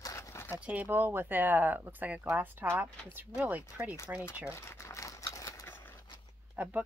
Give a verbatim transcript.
a table with a, looks like a glass top. It's really pretty furniture. A book